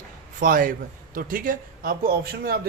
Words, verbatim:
Five. तो ठीक है, आपको ऑप्शन में आप